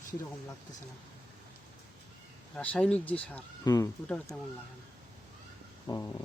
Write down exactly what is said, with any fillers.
সেরকম লাগতেছে না, রাসায়নিক যে সার ওটা তেমন লাগে না।